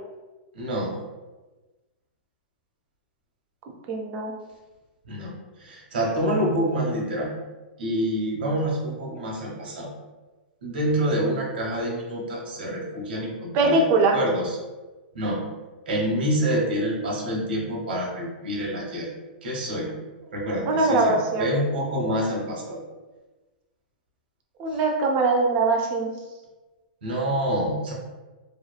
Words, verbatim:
No, ¿Cómo que no? no. O sea, tómalo un poco más literal y vámonos un poco más al pasado. Dentro de una caja diminuta se refugian incontables Película. recuerdos. No, en mí se detiene el paso del tiempo para revivir el ayer. ¿Qué soy? Recuerda, te Una estoy diciendo, ve grabación. un poco más al pasado. Una cámara de grabación. No, o sea,